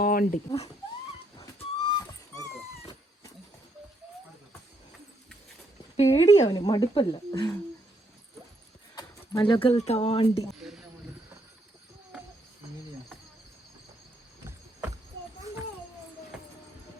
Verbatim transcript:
బాగుంది. പേടിയാവന് മടുപ്പല്ല. മലകൾ താണ്ടി